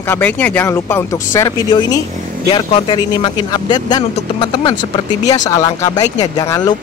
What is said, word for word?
Langkah baiknya jangan lupa untuk share video ini biar konten ini makin update, dan untuk teman-teman seperti biasa alangkah baiknya jangan lupa